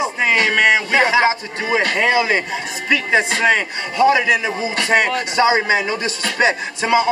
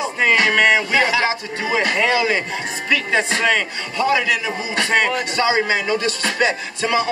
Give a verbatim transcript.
Thing, man, we about to do it hailing. Speak that slang harder than the Wu-Tang. Sorry, man, no disrespect to my